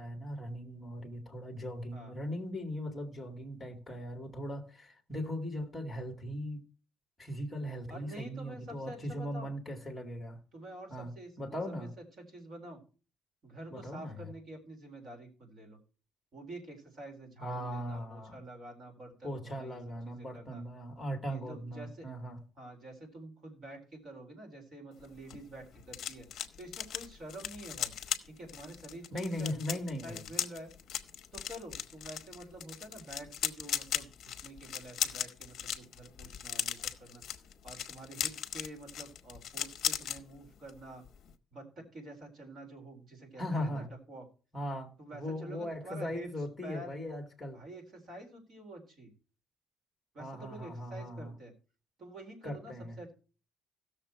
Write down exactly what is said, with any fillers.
है ना, रनिंग और ये थोड़ा जॉगिंग, हाँ रनिंग भी नहीं है मतलब जॉगिंग टाइप का यार, वो थोड़ा देखो कि जब तक हेल्थ ही, फिजिकल हेल्थ और ही नहीं सही तो नहीं मैं होगी तो सबसे और अच्छा चीज़ों में बताऊं, मन कैसे लगेगा। तो मैं और हाँ सबसे इस, इन बताओ सब ना, में से अच्छा चीज बनाऊं, घर को बताओ साफ ना यार। करने की अपनी जिम्मेदारी खुद ले लो। वो भी एक एक्सरसाइज है, झाड़ू देना, पोछा हाँ, लगाना, बर्तन पोछा धोने, ये सब लगाना, चीजें करना। बर्तन, आटा ये तो गोदना। जैसे, हाँ हाँ। हाँ जैसे तुम खुद बैठ के करोगे ना, जैसे मतलब लेडीज बैठ के करती है, तो इसमें कोई शर्म नहीं है भाई। ठीक है, तुम्हारे शरीर नहीं खुल रहा नहीं है, नहीं नहीं नहीं। एक्सरसाइज मिल रहा है, तो करो तुम। वैसे मतलब होता है ना बैठ के जो मतलब घुटने के बल ऐसे बैठ के मतलब जो घर पोछना ये सब करना, और तुम्हारे हिप्स के मतलब फोर्स से तुम्हें मूव करना, बत्तख के जैसा चलना जो हो जिसे हाँ कहते हाँ हैं हाँ ना डक वॉक, हाँ, तुम वैसा वो चलोगे वो तो तुम्हारा एक्सरसाइज हिप्स होती है पैर भाई वो, आजकल। भाई एक्सरसाइज होती है वो अच्छी। हाँ वैसे तो हाँ लोग हाँ हाँ एक्सरसाइज हाँ करते हाँ, हैं, तुम वही करो ना करते हैं। सबसे अच्छा।